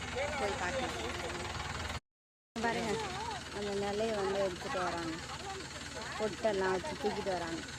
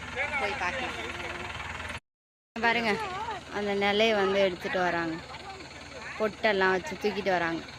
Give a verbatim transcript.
போய் பார்க்கலாம். பாருங்க அந்த நிலையை வந்து எடுத்துகிட்டு வராங்க, பொட்டெல்லாம் வச்சு தூக்கிட்டு வராங்க.